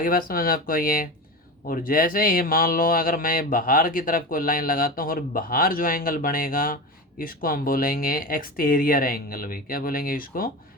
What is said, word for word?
ये बात समझ आपको ये। और जैसे ही मान लो अगर मैं बाहर की तरफ कोई लाइन लगाता हूँ और बाहर जो एंगल बनेगा इसको हम बोलेंगे एक्सटीरियर एंगल भी। क्या बोलेंगे इसको?